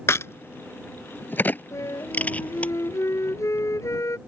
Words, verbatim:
(no speech)